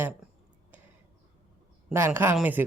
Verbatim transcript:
ด้านข้างไม่สึก